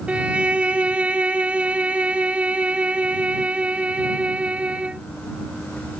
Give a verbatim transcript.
(no speech)